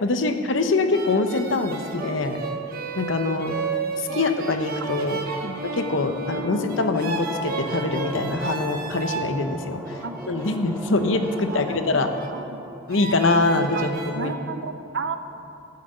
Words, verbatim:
私、彼氏が結構温泉タオル好きで、なんかあの、すき家とかに行くと、結構あの温泉卵にこつけて食べるみたいな派の彼氏がいるんですよ。あ、なんで、そう、家で作ってあげれたらいいかなーなんてちょっと思い